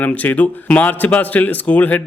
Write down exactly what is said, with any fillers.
ചെയ്തു. March പാസ്റ്റിൽ school head